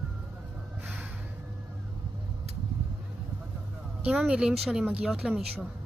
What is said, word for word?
אם המילים שלי מגיעות למישהו,